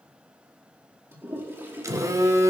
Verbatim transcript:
Uh...